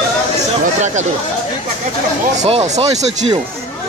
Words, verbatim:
Vai pra cá, só, só um instantinho.